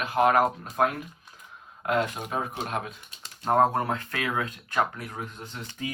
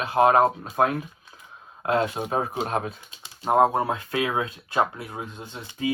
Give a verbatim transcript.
a hard album to find, uh, so very cool to have it. Now I have one of my favourite Japanese releases. This is D